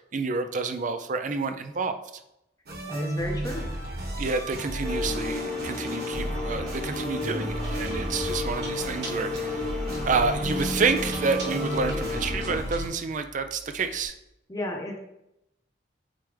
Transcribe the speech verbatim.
in Europe doesn't well for anyone involved. That is very true. Yet they continuously continue keep uh, they continue doing it, and it's just one of these things where uh, you would think that we would learn from history, but it doesn't seem like that's the case. Yeah, it